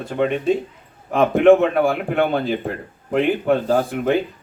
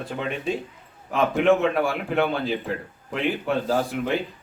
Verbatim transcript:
వచ్చబడింది. ఆ పిలువబడిన వాళ్ళని పిలవమని చెప్పాడు. పోయి దాసులు పోయి